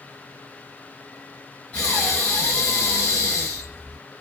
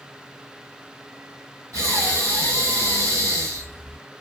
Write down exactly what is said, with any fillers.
(no speech)